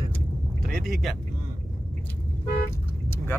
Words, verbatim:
Ternyata tiga. Hmm.